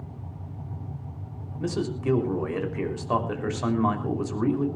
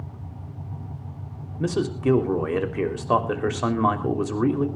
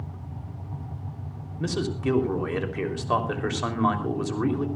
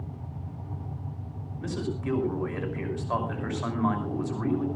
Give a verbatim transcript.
Missus Gilroy, it appears, thought that her son Michael was really